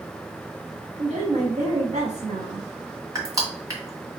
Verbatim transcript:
I'm doing my very best now.